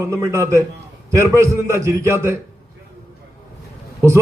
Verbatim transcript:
ഒന്നും മിണ്ടാത്തെ ചെയർപേഴ്സൺ എന്താ ചിരിക്കാത്തെ?